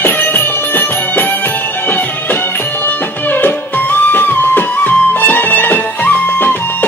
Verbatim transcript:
(no speech)